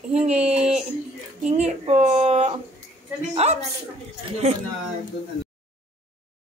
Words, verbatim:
Hingi. Hingi po. Oops!